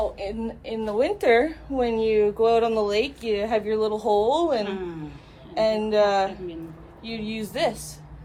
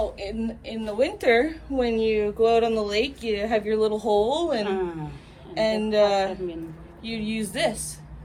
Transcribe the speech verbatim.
In in the winter, when you go out on the lake, you have your little hole and uh, and uh, you use this.